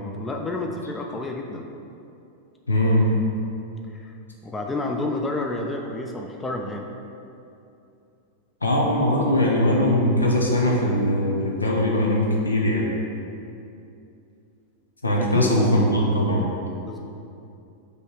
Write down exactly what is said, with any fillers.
لا بيراميدز فرقه قويه جدا. امم وبعدين عندهم اداره رياضيه كويسه ومحترمه يعني. اه برضه يعني بقالهم كذا سنة في ال- في الدوري بقالهم كتير يعني، اكيد فاكتسبوا اه خبرات طبعا. بالظبط.